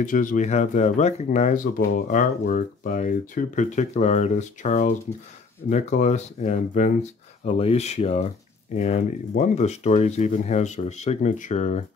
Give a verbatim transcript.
pages we have the recognizable artwork by two particular artists, Charles Nicholas and Vince Alacia. And one of the stories even has their signature